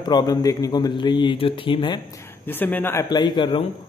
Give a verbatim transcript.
problem देखने को मिल रही है, ये जो थीम है जिसे मैं ना अप्लाई कर रहा हूँ